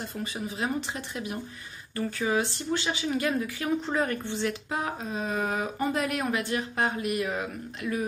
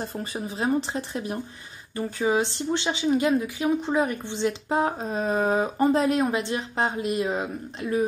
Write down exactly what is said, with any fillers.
ça fonctionne vraiment très très bien. Donc euh, si vous cherchez une gamme de crayons de couleur et que vous n'êtes pas euh, emballé, on va dire, par les, euh, le,